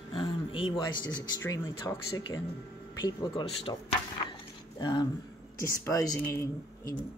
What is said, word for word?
Um, e-waste is extremely toxic, and people have got to stop um, disposing it in, in